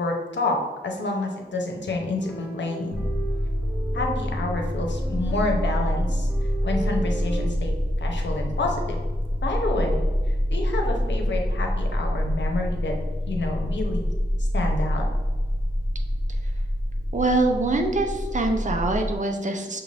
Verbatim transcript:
or talk as long as it doesn't turn into complaining. Happy hour feels more balanced when conversations stay casual and positive. By the way, do you have a favorite happy hour memory that, you know, really stand out? Well, one that stands out was this